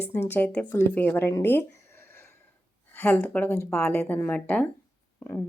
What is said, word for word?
నుంచి అయితే full fever అండి, హెల్త్ కూడా కొంచెం బాగాలేదనమాట.